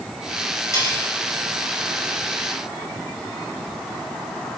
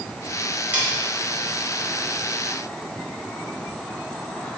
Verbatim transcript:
(no speech)